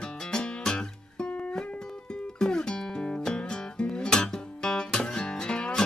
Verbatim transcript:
(no speech)